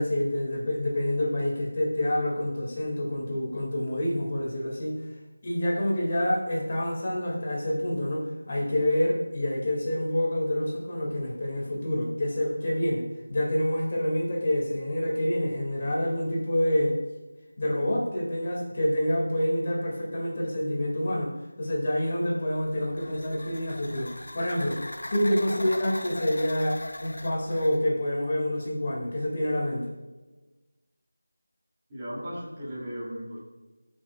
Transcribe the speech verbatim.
Sí, de, de, dependiendo del país que estés, te habla con tu acento, con tu, con tu modismo, por decirlo así. Y ya como que ya está avanzando hasta ese punto, ¿no? Hay que ver y hay que ser un poco cautelosos con lo que nos espera en el futuro. ¿Qué, se, qué viene? Ya tenemos esta herramienta que se genera, ¿qué viene? Generar algún tipo de, de robot que, tengas, que tenga, puede imitar perfectamente el sentimiento humano. Entonces ya ahí es donde podemos, tenemos que pensar qué viene a futuro. Por ejemplo, ¿tú te consideras que sería un paso que podemos ver en unos cinco años? ¿Qué se tiene en la mente? Mira, un paso que le veo muy,